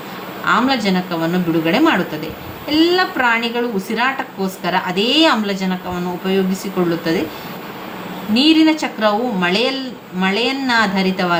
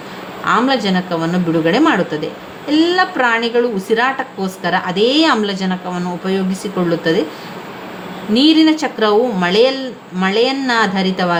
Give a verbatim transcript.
ಆಮ್ಲಜನಕವನ್ನು ಬಿಡುಗಡೆ ಮಾಡುತ್ತದೆ. ಎಲ್ಲ ಪ್ರಾಣಿಗಳು ಉಸಿರಾಟಕ್ಕೋಸ್ಕರ ಅದೇ ಆಮ್ಲಜನಕವನ್ನು ಉಪಯೋಗಿಸಿಕೊಳ್ಳುತ್ತದೆ. ನೀರಿನ ಚಕ್ರವು ಮಳೆಯಲ್ ಮಳೆಯನ್ನಾಧಾರಿತವಾಗಿ